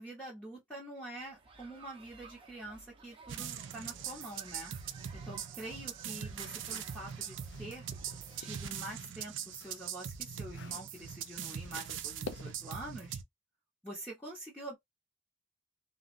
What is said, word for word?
vida adulta não é como uma vida de criança que tudo está na sua mão, né? Então, eu creio que você, pelo fato de ter tido mais tempo com seus avós que seu irmão, que decidiu não ir mais depois dos dezoito anos, você conseguiu